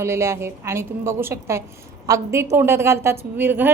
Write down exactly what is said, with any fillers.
बनवलेले आहेत आणि तुम्ही बघू शकताय अगदी तोंडात घालताच विरघळ